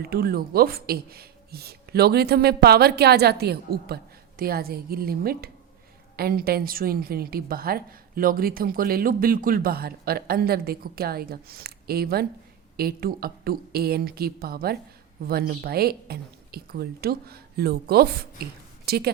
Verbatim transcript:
To log of A. Logarithm में power क्या आ जाती है ऊपर, तो ये आ जाएगी limit N tense to infinity बाहर। लॉगरिथम को ले लो बिल्कुल बाहर और अंदर देखो क्या आएगा, ए one A to up to A N की power one by N equal to log of ए। ठीक है,